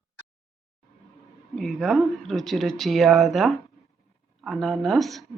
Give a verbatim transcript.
ಈಗ ರುಚಿ ರುಚಿಯಾದ ಅನಾನಸ್